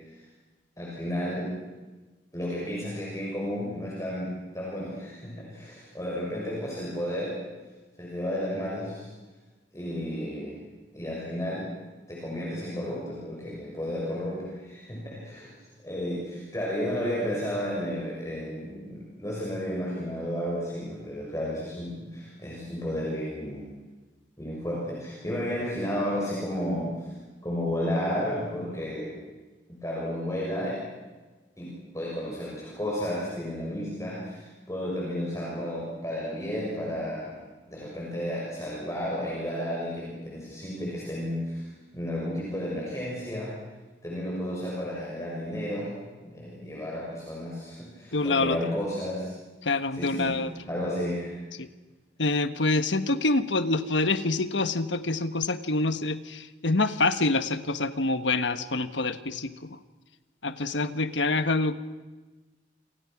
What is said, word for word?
al final lo que piensas que es bien común no es tan, tan bueno. O de repente pues el poder se te va de las manos y, y al final te conviertes en corrupto, porque el poder corrompe. eh, claro, yo no había pensado en, el, en, no se me había imaginado algo así, ¿no? Pero claro, eso es un, es un poder bien, bien fuerte. Yo me había imaginado algo así como, como volar, porque claro, uno vuela y puede conocer muchas cosas, tiene una vista, puedo también usarlo para el bien, para de repente salvar o ayudar a alguien que necesite, que esté en, en algún tipo de emergencia. También lo puedo usar para generar dinero, eh, llevar a personas de un lado a otro. Cosas. Claro, sí, de un lado a otro. Algo así. Sí. Eh, pues siento que un po los poderes físicos, siento que son cosas que uno se... Es más fácil hacer cosas como buenas con un poder físico. A pesar de que hagas algo